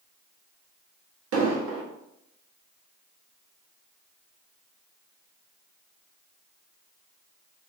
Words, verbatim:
(no speech)